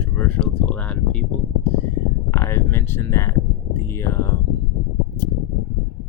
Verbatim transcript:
controversial to a lot of people. I've mentioned that the um,